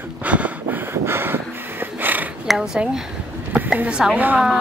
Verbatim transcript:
又醒，掂隻手㗎嘛。